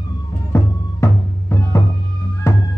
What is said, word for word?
(no speech)